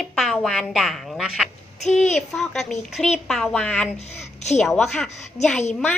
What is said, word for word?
ปลาวาฬด่างนะคะที่ฟอกมีครีบปลาวาฬเขียวอะค่ะใหญ่มาก